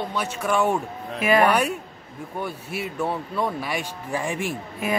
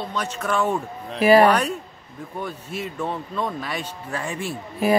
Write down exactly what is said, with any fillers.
much crowd. Yeah. Why? Because he don't know nice driving. Yeah.